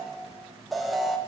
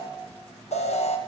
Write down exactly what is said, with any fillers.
(no speech)